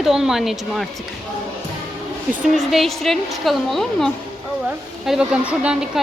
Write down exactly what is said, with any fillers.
Olma anneciğim artık. Üstümüzü değiştirelim, çıkalım, olur mu? Olur. Hadi bakalım, şuradan dikkat.